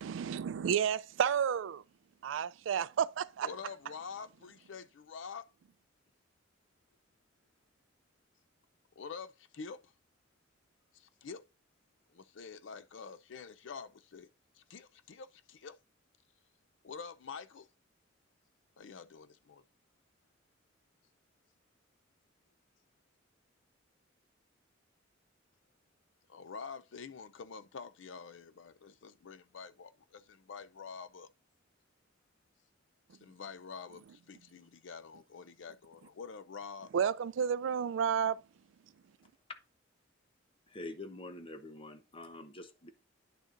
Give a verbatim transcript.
Yes, sir. I shall. What up, Rob? Appreciate you, Rob. What up, Skip? Skip. I'm going to say it like uh, Shannon Sharp would say. Skip, skip, skip. What up, Michael? How y'all doing this morning? Oh, Rob said he want to come up and talk to y'all, everybody. Let's let's bring invite let's invite Rob up. Let's invite Rob up to speak. See what he got on, what he got going on. What up, Rob? Welcome to the room, Rob. Hey, good morning, everyone. Um, just